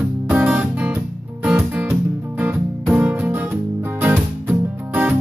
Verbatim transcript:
(no speech)